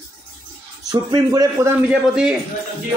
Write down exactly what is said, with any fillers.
supreme কোর্টের প্রধান বিচারপতি